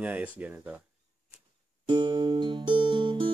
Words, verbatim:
Niya is ganito.